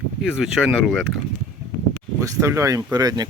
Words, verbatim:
і звичайна рулетка. Виставляємо переднє